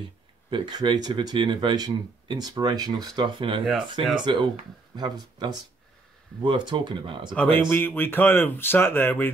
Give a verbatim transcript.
bit of creativity, innovation, inspirational stuff, you know, yeah, things yeah. that will have us worth talking about as a place. I mean, we, we kind of sat there with